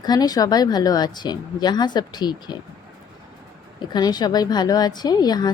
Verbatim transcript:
এখানে সবাই ভালো আছে, यहाँ सब ठीक है। এখানে সবাই ভালো আছে, यहाँ